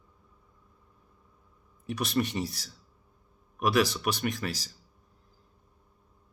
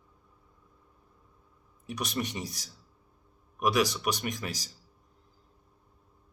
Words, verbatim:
І посміхніться. Одесо, посміхнися.